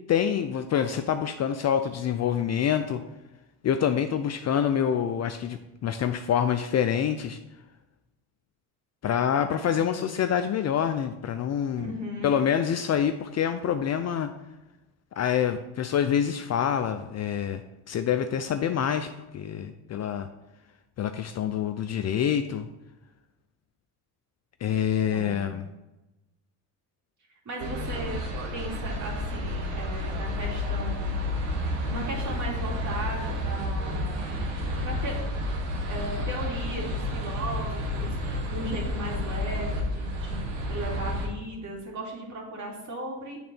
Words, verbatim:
tem, por exemplo, você está buscando seu autodesenvolvimento, eu também estou buscando meu, acho que de- nós temos formas diferentes para para fazer uma sociedade melhor, né? Para não, pelo Uhum. menos isso aí, porque é um problema, é, a pessoa às vezes fala, é, você deve até saber mais, porque pela, pela questão do, do direito, é, Mas você pensa assim, é, na questão, uma questão mais voltada para te, é, teorias dos filósofos, de um jeito mais leve, de, de levar a vida. Você gosta de procurar sobre